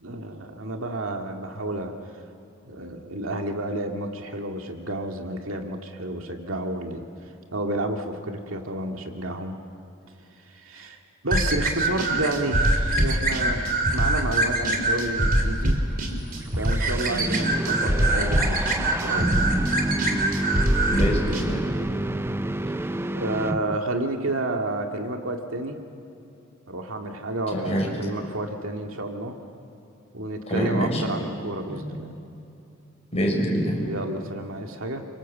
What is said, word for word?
آآ أنا بقى باحاول أ آآ الأهلي بقى لعب ماتش حلو باشجّعه، الزمالك لعب ماتش حلو باشجّعه، ال لمّا بيلعبوا في أفريقيا طبعًا باشجّعهم. بس باختصار يعني إحنا معانا معلومات عن الدوري الإنجليزي، فإن شاء الله عايزين نشوف بإذن الله. فخلّيني كده أكلمك وقت تاني، أروح أعمل حاجة وأبقى تمام. أكلمك في وقت تاني إن شاء الله، تمام ونتكلم أكتر ماشي. عن الكورة بإذن الله. بإذن الله. يالّا سلام، عايز حاجة؟